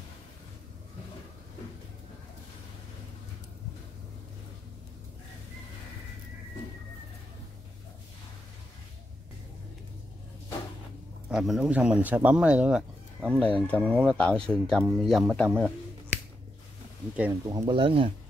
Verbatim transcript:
Rồi mình uống xong mình sẽ bấm ở đây nữa, bấm đây cho nó nó tạo sự trầm dầm ở trong đó. Cái kèn mình cũng không có lớn ha.